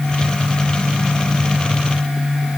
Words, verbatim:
(no speech)